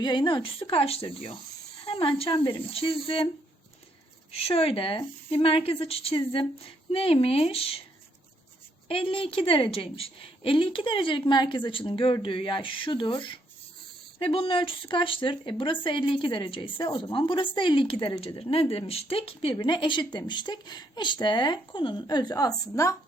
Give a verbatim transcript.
Yayın ölçüsü kaçtır diyor. Hemen çemberimi çizdim. Şöyle bir merkez açı çizdim. Neymiş? elli iki dereceymiş. elli iki derecelik merkez açının gördüğü yay şudur. Ve bunun ölçüsü kaçtır? E burası elli iki derece ise o zaman burası da elli iki derecedir. Ne demiştik? Birbirine eşit demiştik. İşte konunun özü aslında